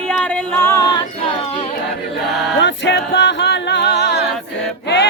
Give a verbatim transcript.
আর লাখা ওছে পাহালা হে